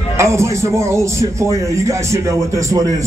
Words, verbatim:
I will play some more old shit for you. You guys should know what this one is.